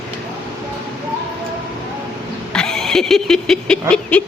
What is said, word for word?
Huh?